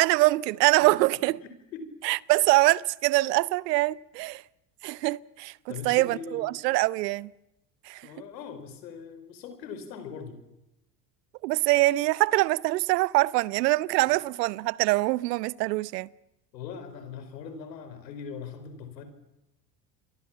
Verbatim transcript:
انا ممكن انا ممكن بس ما عملتش كده للاسف يعني. كنت طب طيبه، انتوا انتي. اشرار قوي يعني. اه آه، بس بس هم كانوا يستاهلوا برضه. بس يعني حتى لو ما يستاهلوش صراحه الحوار فن، يعني انا ممكن اعمله في الفن حتى لو هما ما يستاهلوش يعني. والله انا انا حوار ان انا اجري ورا حد بضفاير